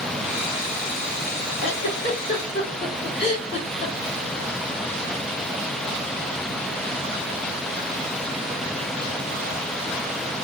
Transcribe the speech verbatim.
(no speech)